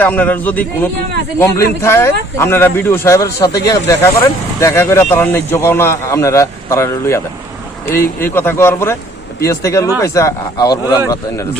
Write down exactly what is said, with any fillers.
আপনারা যদি কোনো কমপ্লেন থাকে আপনারা বিডিও সাহেবের সাথে গিয়ে দেখা করেন, দেখা করে তারা ন্যায্য পাওনা আপনারা তারা লইয়া দেন। এই এই কথা কওয়ার পরে পিএস থেকে লোক আইসা আওয়ার পরে আমরা